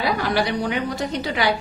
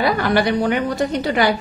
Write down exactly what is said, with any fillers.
আমাদের মনের মতো কিন্তু ড্রাই